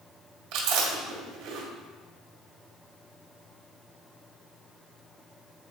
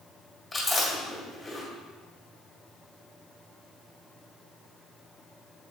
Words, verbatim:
(no speech)